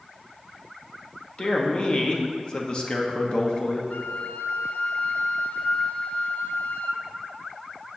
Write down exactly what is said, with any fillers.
"Dear me," said the Scarecrow dolefully.